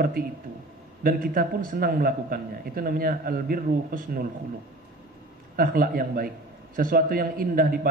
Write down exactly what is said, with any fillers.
seperti itu. Dan kita pun senang melakukannya. Itu namanya albirru husnul khuluq. Akhlak yang baik. Sesuatu yang indah di